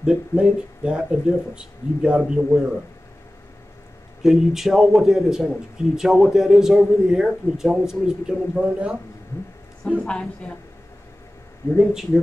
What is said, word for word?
that make that a difference. You've got to be aware of it. Can you tell what that is? Hang on. Can you tell what that is over the air? Can you tell when somebody's becoming burned out? Mm-hmm. Sometimes, yeah. You're going to.